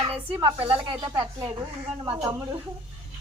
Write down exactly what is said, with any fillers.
అనేసి మా పిల్లలకైతే పెట్టలేదు. ఎందుకంటే మా తమ్ముడు